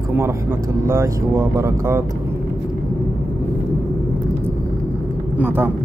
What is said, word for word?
warahmatullahi wabarakatuh. Mataam.